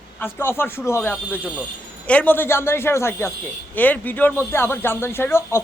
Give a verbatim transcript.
আজকে অফার শুরু হবে আপনাদের জন্য। এর মধ্যে জামদানি শাড়িও থাকবে আজকে, এর ভিডিওর মধ্যে আবার জামদানি শাড়িও